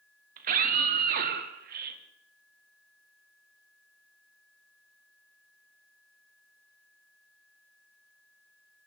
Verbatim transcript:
(no speech)